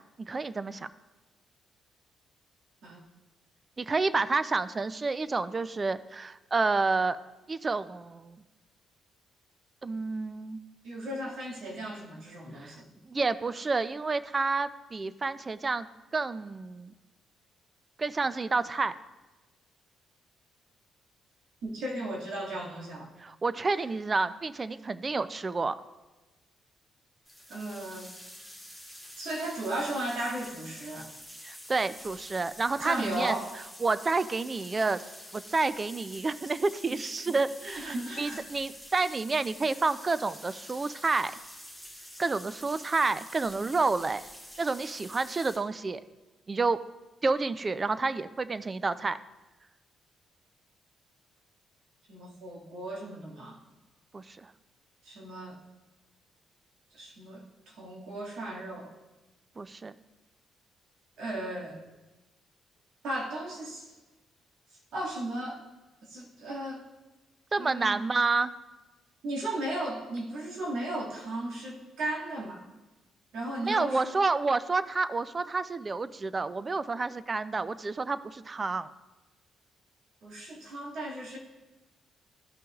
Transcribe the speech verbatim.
你可以这么想，你可以把它想成是一种就是呃一种嗯，比如说像番茄酱什么这种东西。也不是，因为它比番茄酱更更像是一道菜。你确定我知道这样东西啊？我确定你知道，并且你肯定有吃过。嗯，所以它主要是用来搭配主食，对，主食，然后它酱里面，油。我再给你一个，我再给你一个那个提示，你你在里面你可以放各种的蔬菜，各种的蔬菜，各种的肉类，各种你喜欢吃的东西，你就丢进去，然后它也会变成一道菜。什么火锅什么的吗？不是，什么什么铜锅涮肉？不是，呃，把东西哦什么这呃这么难嗯，吗？你说没有，你不是说没有汤是干的吗？然后你没有，我又是说我说它，我说它是流质的，我没有说它是干的，我只是说它不是汤。不是汤，但是是